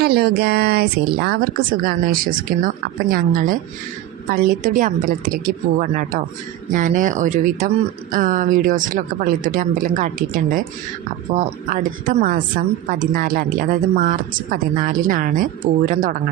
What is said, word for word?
Hello guys, എല്ലാവർക്കും സുഖമാണെന്ന് വിശ്വസിക്കുന്നു. അപ്പം ഞങ്ങൾ പള്ളിത്തൊടി അമ്പലത്തിലേക്ക് പോവാണ് കേട്ടോ. ഞാൻ ഒരുവിധം വീഡിയോസിലൊക്കെ പള്ളിത്തൊടി അമ്പലം കാട്ടിയിട്ടുണ്ട്. അപ്പോൾ അടുത്ത മാസം പതിനാലാം തീയതി, അതായത് മാർച്ച് പതിനാലിനാണ് പൂരം തുടങ്ങുന്നത്.